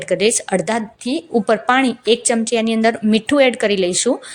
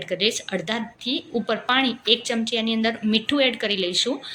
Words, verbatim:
કરીશ. અડધાથી ઉપર પાણી, એક ચમચી આની અંદર મીઠું એડ કરી લઈશું.